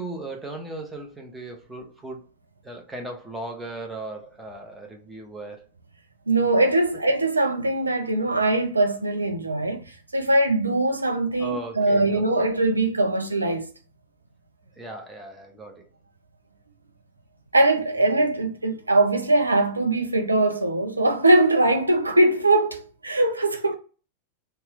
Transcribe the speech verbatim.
You uh, turn yourself into a food, food uh, kind of vlogger or uh, reviewer? No, it is it is something that you know I personally enjoy. So if I do something, uh, Okay, you know, okay. it will be commercialized, Yeah, yeah, yeah, got it. and it and it, it, it obviously I have to be fit also. So I'm trying to quit food for some